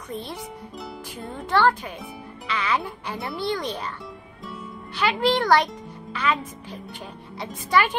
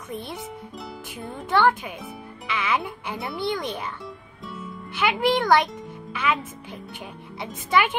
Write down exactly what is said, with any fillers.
Cleve's two daughters, Anne and Amelia. Henry liked Anne's picture and started